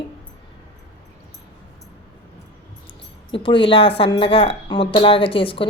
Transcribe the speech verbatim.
ఇప్పుడు ఇలా సన్నగా ముద్దలాగా చేసుకొని